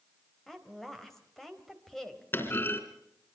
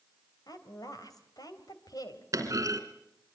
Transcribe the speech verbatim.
At last, thank the pig.